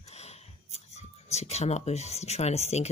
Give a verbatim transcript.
to come up with trying to think